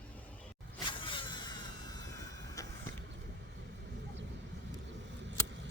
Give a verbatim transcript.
(no speech)